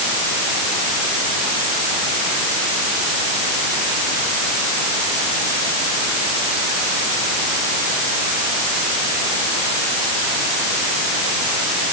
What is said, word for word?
(no speech)